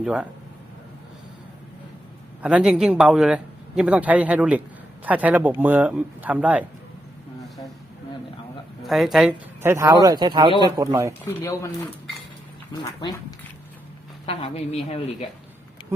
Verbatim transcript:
ดูฮะอันนั้นยิ่งยิ่งเบาอยู่เลยยิ่งไม่ต้องใช้ไฮดรอลิกถ้าใช้ระบบมือทำได้ใช้ไม่เอาละใช้ใช้ใช้เท้าด้วยใช้เท้าช่วยกดหน่อยที่เลี้ยวมันมันหนักไหมถ้าหากไม่มีไฮดรอลิกอ่ะ